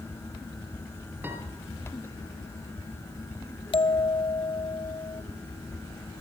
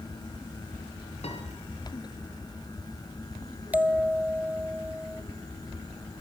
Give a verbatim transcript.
(no speech)